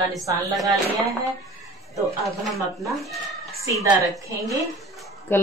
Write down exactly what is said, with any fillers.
निशान लगा लिया है, तो अब हम अपना सीधा रखेंगे।